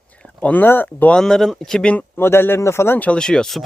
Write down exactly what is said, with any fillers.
Onunla Doğanlar'ın iki bin modellerinde falan çalışıyor. Super